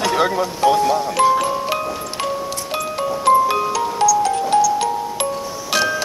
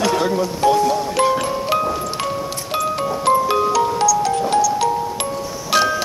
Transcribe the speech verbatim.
irgendwas draus machen.